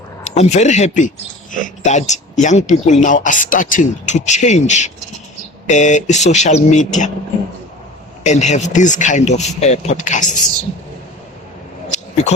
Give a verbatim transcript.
I'm very happy that young people now are starting to change uh, social media and have these kind of uh, podcasts.